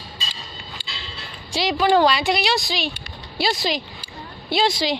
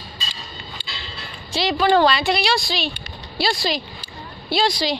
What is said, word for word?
这不能玩，这个有水，有水，有水。